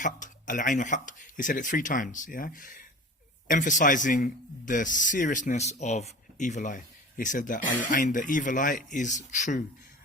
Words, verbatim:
haqq, al-ainu haqq. He said it three times, yeah, emphasizing the seriousness of evil eye. He said that al-ain, the evil eye, is true.